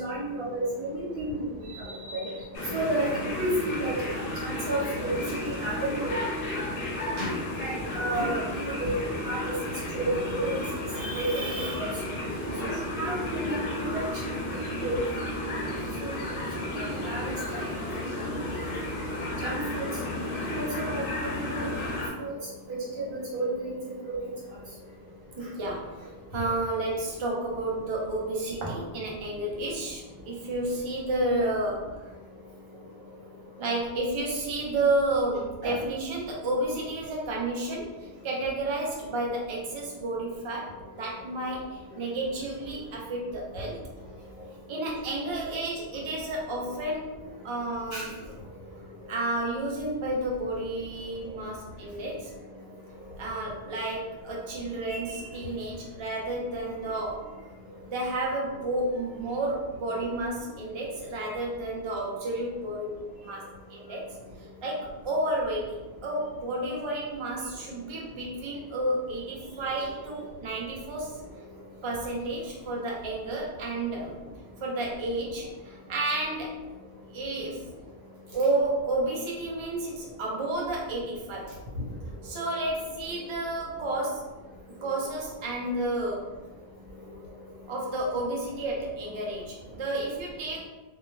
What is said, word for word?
starting problems, many things will be coming, right? So the activities like answers will basically happen to me. And uh, artists, traders, traders, so how do we have production? So we can balance that. Junk foods, also fruits, vegetables, whole grains and proteins also. Yeah. Uh, let's talk about the obesity in a younger age. If you see the like, if you see the definition, the obesity is a condition categorized by the excess body fat that might negatively affect the health. In a younger age, it is uh, often uh, uh, used by the body mass index uh, like a children's teenage rather than the they have a bo- more body mass index rather than the absolute body mass index like overweight a body weight mass should be between uh, eighty-five to ninety-four percentage for the younger and uh, for the age and if o- obesity means it's above the eighty-five. So let's see the cause, causes and the of the obesity at the younger age. The if you take